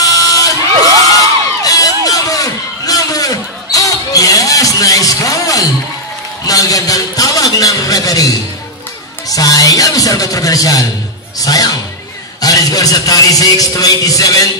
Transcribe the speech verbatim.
And number, number up. Yes, nice goal. Magandang tawag ng referee. Sayang, Mister Controversial. Sayang. Our score sa thirty-six twenty-seven.